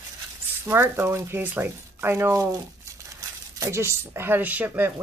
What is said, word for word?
Smart though, in case, like, I know I just had a shipment